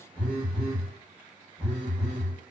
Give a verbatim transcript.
(no speech)